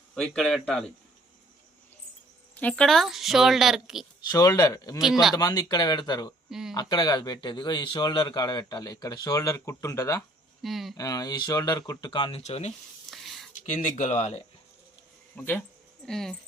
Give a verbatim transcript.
ఇక్కడ పెట్టాలి. ఎక్కడ? షోల్డర్ కి. షోల్డర్ కొంతమంది ఇక్కడ పెడతారు, అక్కడ కాదు పెట్టేది, ఈ షోల్డర్ కాడ పెట్టాలి. ఇక్కడ షోల్డర్ కుట్టు ఉంటుందా, ఈ షోల్డర్ కుట్టు కానించుకొని కిందికి గొలవాలి. ఓకే,